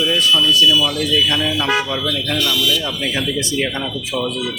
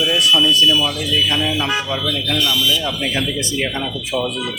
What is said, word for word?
Sony cinema হলে যেখানে নামতে পারবেন, এখানে নামলে আপনি এখান থেকে চিড়িয়াখানা খুব সহজেই যেতে